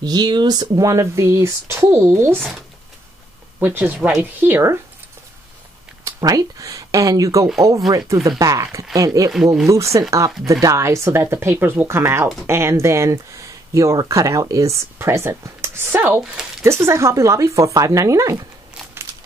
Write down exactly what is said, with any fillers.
use one of these tools, which is right here, right? And you go over it through the back, and it will loosen up the die so that the papers will come out, and then your cutout is present. So this was at Hobby Lobby for five ninety-nine.